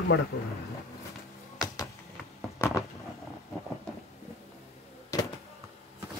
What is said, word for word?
ಮಾಡಕ್ಕೆ ಹೋಗೋಣ.